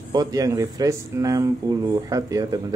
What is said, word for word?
spot yang refresh enam puluh hertz ya teman-teman.